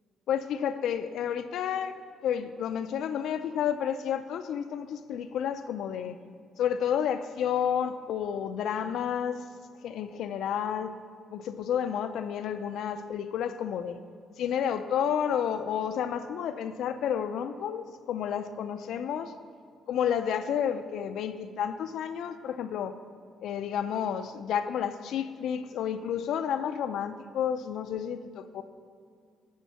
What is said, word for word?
Pues fíjate, ahorita que lo mencionas no me había fijado, pero es cierto, sí he visto muchas películas como de, sobre todo de acción o dramas ge- en general, como que se puso de moda también algunas películas como de cine de autor o, o, o sea, más como de pensar, pero rom-coms, como las conocemos, como las de hace que veintitantos años, por ejemplo, eh, digamos, ya como las chick flicks o incluso dramas románticos, no sé si te tocó